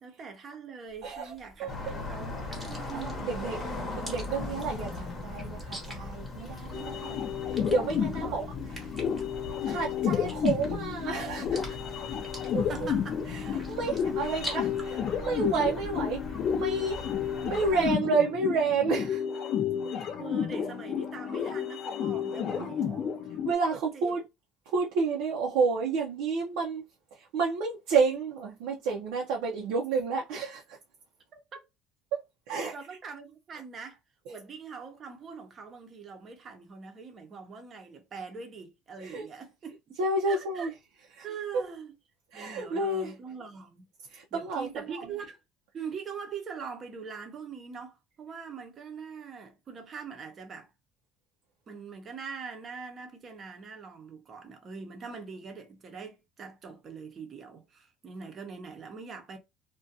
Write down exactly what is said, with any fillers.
แล้วแต่ท่านเลยท่านอยากขัดเด็กๆเด็กๆเรื่องนี้แหละอย่าขัดใจอย่าขัดใจไม่ได้เดี๋ยวไม่งั้นนะบอกขัดใจผมมาไม่อะไรนะไม่ไหวไม่ไหวไม่ไม่แรงเลยไม่แรงเออเด็กสมัยนี้ตามไม่ทันนะเขาบอกเลยเวลาเขาพูดพูดทีนี่โอ้โหอย่างนี้มันมันไม่เจ๋งไม่เจ๋งน่าจะเป็นอีกยุคนึงแล้วเราต้องตามไม่ทันนะวอร์ดดิ้งเขาคำพูดของเขาบางทีเราไม่ทันเขานะเฮ้ยหมายความว่าไงเนี่ยแปลด้วยดิอะไรอย่างเงี้ยใช่ใช่ใช่ต้องลองต้องลองแต่พี่ก็ว่าพี่ก็ว่าพี่จะลองไปดูร้านพวกนี้เนาะเพราะว่ามันก็น่าคุณภาพมันอาจจะแบบมันมันก็น่าน่าน่าพิจารณาน่าลองดูก่อนนะเอ้ยมันถ้ามันดีก็จะได้จัดจบไปเลยทีเดียวไหนๆก็ไหนๆแล้วไม่อยากไป